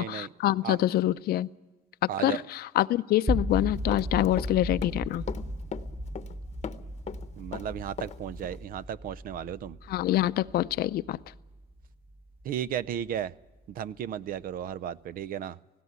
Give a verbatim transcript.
नहीं नहीं। काम आ, ज्यादा जरूर किया है। आ अगर जा। अगर ये सब हुआ ना तो आज डाइवोर्स के लिए रेडी रहना। मतलब यहाँ तक पहुंच जाए, यहाँ तक पहुंचने वाले हो तुम? हाँ, यहाँ तक पहुंच जाएगी बात। ठीक है ठीक है, धमकी मत दिया करो हर बात पे, ठीक है ना?